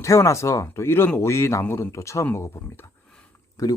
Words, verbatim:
태어나서 또 이런 오이 나물은 또 처음 먹어봅니다.